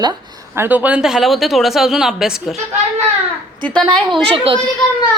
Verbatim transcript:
आणि तोपर्यंत ह्याला बोलते थोडासा अजून अभ्यास कर. तिथं नाही होऊ शकत.